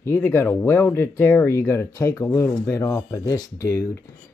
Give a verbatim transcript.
You either got to weld it there or you got to take a little bit off of this dude